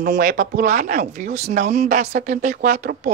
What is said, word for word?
Não é para pular não, viu? Senão não dá setenta e quatro pontos.